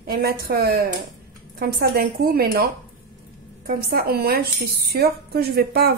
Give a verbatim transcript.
et mettre euh, comme ça d'un coup, mais non. Comme ça, au moins, je suis sûre que je vais pas